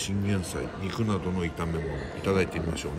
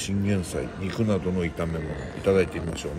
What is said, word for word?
チンゲン菜、肉などの炒め物いただいてみましょうね。